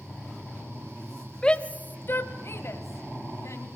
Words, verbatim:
Mister Penis!